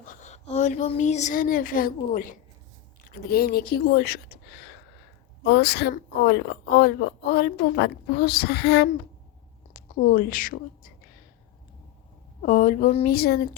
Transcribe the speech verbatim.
آلبا میزنه و گل. دیگه این یکی گل شد. باز هم آلبا آلبا آلبا و باز هم گل شد. آلبا میزنه